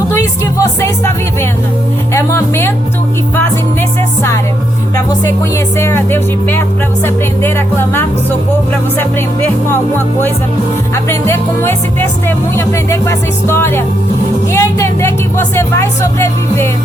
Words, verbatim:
Tudo isso que você está vivendo é momento e fase necessária para você conhecer a Deus de perto, para você aprender a clamar por socorro, para você aprender com alguma coisa, aprender com esse testemunho, aprender com essa história e entender que você vai sobreviver.